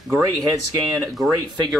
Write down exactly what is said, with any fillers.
Great head scan, great figure